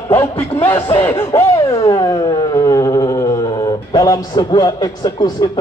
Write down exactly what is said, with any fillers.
Taufik Messi. Oh, dalam sebuah eksekusi